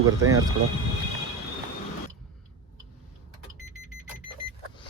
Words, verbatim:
करते हैं यार थोड़ा।